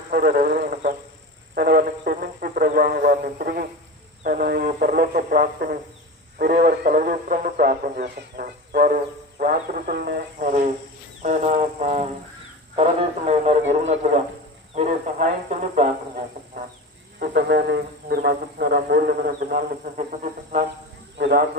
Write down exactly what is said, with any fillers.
మీరు ఎదురైన ఆయన వారిని క్షమించి ప్రభా వారిని తిరిగి ఆయన ఈ పరలోక ప్రాప్తిని మీరే వారు కలగజేస్తున్నట్టు ప్రార్థన చేస్తున్నాను. వారు వ్యాకృతుల్ని మరి ఆయన పరదేశంలో ఉన్నారు మెరుగున్నట్లుగా మీరే సహాయం చేయండి ప్రార్థన చేస్తున్నాను. ఈ సమయాన్ని మీరు మాకు ఇచ్చినారు, ఆ మూడు దినాలను చూపిస్తున్నాం. మీరు